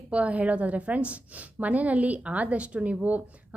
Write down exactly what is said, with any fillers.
ಹೇಳೋದಾದರೆ ಫ್ರೆಂಡ್ಸ್, ಮನೆಯಲ್ಲಿ ಆದಷ್ಟು ನೀವು